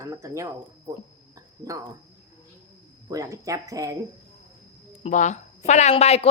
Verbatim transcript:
มันก็ย่อกุดย่อผู้หลังจับแขนบ่ฝรั่งใบก